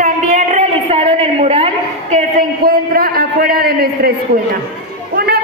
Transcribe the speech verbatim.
También realizaron el mural que se encuentra afuera de nuestra escuela. Una